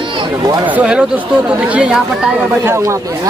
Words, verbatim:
So hello दोस्तों, तो देखिए यहाँ पर टाइगर बैठा है वहाँ पे।